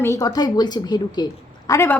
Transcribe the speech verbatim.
এই কথাই বলছে ভেরুকে, আরে বাবা